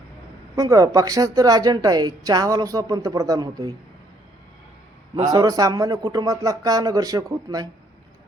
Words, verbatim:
मग पक्षाचा तर अजेंडा आहे, चहावाला सुद्धा पंतप्रधान होतोय, मग सर्वसामान्य कुटुंबातला का नगरसेवक होत नाही?